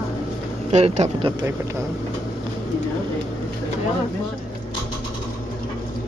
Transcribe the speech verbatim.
Very tough with the paper towel. You know, they, they